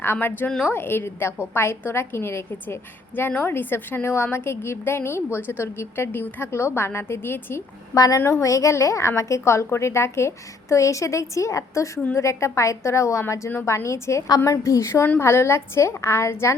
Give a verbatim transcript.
আমার জন্য এই দেখো পায়ের তোড়া কিনে রেখেছে, যেন রিসেপশনেও আমাকে গিফট দেয়নি, বলছে তোর গিফটটা ডিউ থাকলো বানাতে দিয়েছি, বানানো হয়ে গেলে আমাকে কল করে ডাকে। তো এসে দেখছি এত সুন্দর একটা পায়ের তোড়া ও আমার জন্য বানিয়েছে, আমার ভীষণ ভালো লাগছে। আর জান